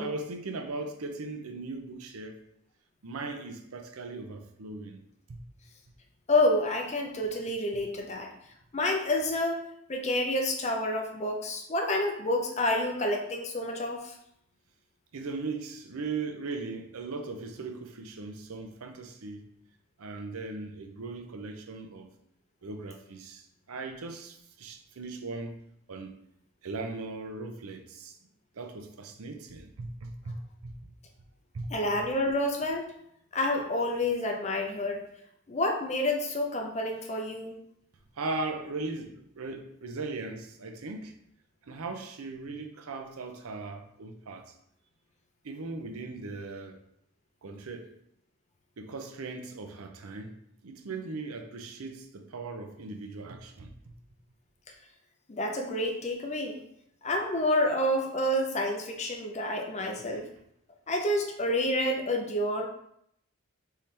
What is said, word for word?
I was thinking about getting a new bookshelf. Mine is practically overflowing. Oh, I can totally relate to that. Mine is a precarious tower of books. What kind of books are you collecting so much of? It's a mix, re- really, a lot of historical fiction, some fantasy, and then a growing collection of biographies. I just fish- finished one on Eleanor Roosevelt. That was fascinating. Eleanor Roosevelt? I have always admired her. What made it so compelling for you? Her reli- re- resilience, I think, and how she really carved out her own path, even within the contra- the constraints of her time. It made me appreciate the power of individual action. That's a great takeaway. I'm more of a science fiction guy myself. I just reread A Dune